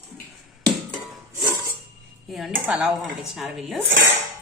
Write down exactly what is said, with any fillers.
ఇదండి పలావ్ పంపించినారు వీళ్ళు.